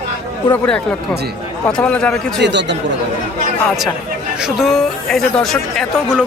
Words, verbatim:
পুরোপুরি এক লক্ষ। জি। কথা বলা যাবে কিছু? দরদাম করা যাবে। আচ্ছা, শুধু এই যে দর্শক এতগুলো